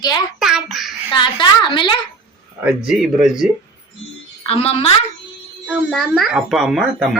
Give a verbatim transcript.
ತಾತ ಆಮೇಲೆ ಅಜ್ಜಿ ಇಬ್ರು ಅಜ್ಜಿ ಅಮ್ಮಮ್ಮ ಅಪ್ಪ ಅಮ್ಮ ತಮ್ಮ